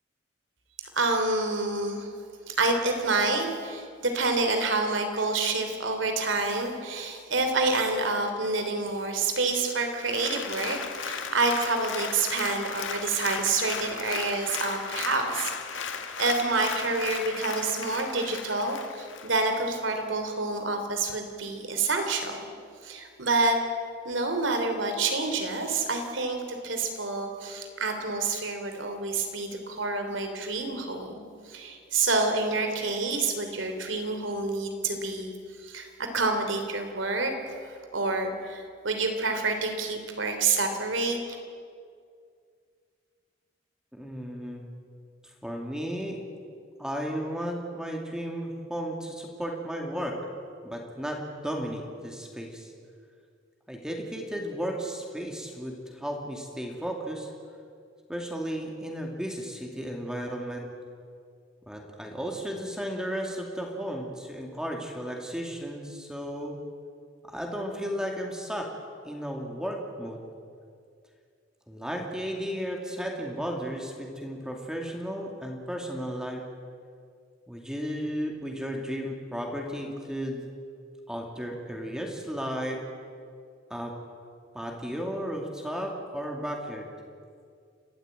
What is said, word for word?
Um, I it might, depending on how my goals shift over time. If I end up needing more space for creative work, I'd probably expand or design certain areas of the house. If my career becomes more digital, then a comfortable home office would be essential. But no matter what changes, I think the peaceful atmosphere would always be the core of my dream home. So, in your case, would your dream home need to be accommodate your work, or would you prefer to keep work separate? Mm, for me, I want my dream home to support my work, but not dominate the space. A dedicated workspace would help me stay focused, especially in a busy city environment. But I also design the rest of the home to encourage relaxation so I don't feel like I'm stuck in a work mode. I like the idea of setting boundaries between professional and personal life. Would you would your dream property include outdoor areas like a patio, rooftop, or backyard?